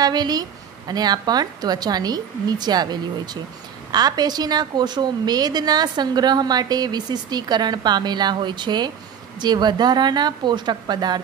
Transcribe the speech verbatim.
આવેલી અને આ પણ ત્વચાની નીચે આવેલી હોય છે. આ પેશીના કોષો મેદના સંગ્રહ માટે વિશિષ્ટીકરણ પામેલા હોય છે, જે વધારાના પોષક પદાર્થ